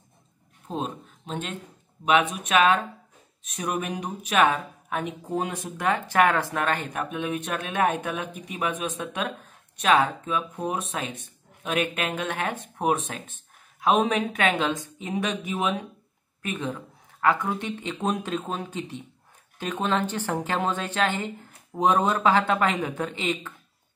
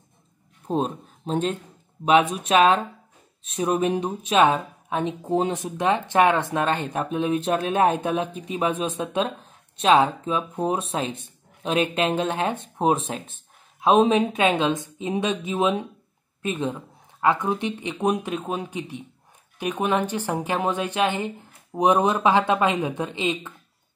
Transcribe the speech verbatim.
Four म्हणजे बाजू चार, शिरोबिंदू चार आणि कोन सुद्धा चार असणार आहेत। आपल्याला विचारलेलं आयताला किती बाजू असतात तर चार किंवा four sides. A rectangle has four sides. How many triangles in the given figure. आकृतीत एकूण त्रिकोण किती। त्रिकोणांची संख्या मोजायची आहे। वर वर पाहता पाहिलं तर एक,